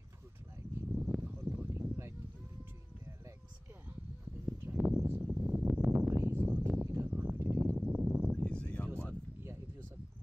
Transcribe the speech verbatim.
put like hot body right in between their legs. Yeah. And then they drag this. But he's not. He doesn't know how to do it. He's a young one. Yeah, if you're